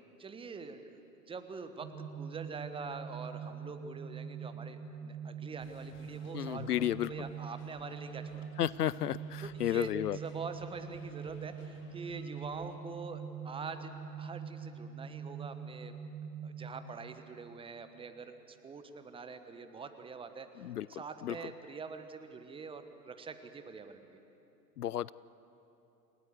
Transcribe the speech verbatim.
चलिए जब वक़्त गुज़र जाएगा और हम लोग बूढ़े हो जाएँगे, जो हमारे न अगली आने वाली पीढ़ी है वो हुँ, हुँ, सवाल पीढ़ी है पूछेगी कि भैया बिल्कुल। आपने हमारे लिए क्या छोड़ा? तो ये तो सही ये बात है। सब और समझने की ज़रूरत है कि युवाओं को आज हर चीज़ से जुड़ना ही होगा अपने अ, जहाँ पढ़ाई से जुड़े हुए हैं, अपने अगर स्पोर्ट्स में बना रहे हैं करियर बहुत बढ़िया बात है। बिल्कुल, साथ में बिल्कुल। पर्यावरण से भी जुड़िए और रक्षा कीजिए पर्यावरण की। बहुत